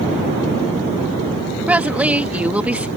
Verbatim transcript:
Presently, you will be...